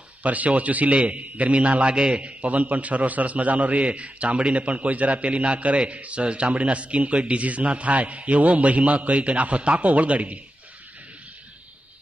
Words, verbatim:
પરસેવો ચૂસી લે, ગરમી ના લાગે, પવન પણ સરો સરસ મજાનો રહે, ચામડીને પણ કોઈ જરા પેલી ના કરે, ચામડીના સ્કિન કોઈ ડિઝીઝ ના થાય, એવો મહિમા કઈ કઈ આખો તાકો વળગાડી દે.